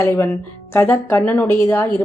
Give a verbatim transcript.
தலைவன். கதை கண்ணனுடையதா